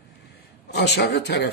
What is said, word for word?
Aşağı tərəfdə